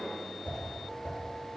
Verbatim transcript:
(no speech)